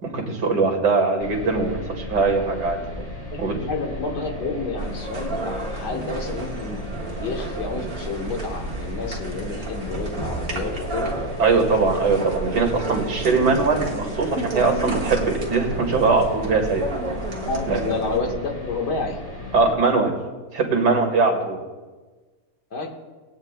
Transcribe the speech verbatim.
ممكن تسوق لوحدها عادي جدا وما يحصلش فيها اي حاجه عادي. فكرة وبت... حاجة برضه هتجاوبني على السؤال بتاع هل ده مثلا ممكن يخفي عنصر المتعة الناس اللي هي بتحب الرياضة. ايوه طبعا، ايوه طبعا، في ناس اصلا بتشتري مانوال مخصوص عشان هي اصلا بتحب الاتجاه تكون شبه وهي سايقه. ده العربيات ده رباعي. اه مانوال، تحب المانوال دي على طول.